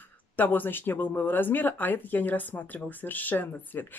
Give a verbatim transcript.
Того, значит, не было моего размера, а этот я не рассматривала совершенно цвет.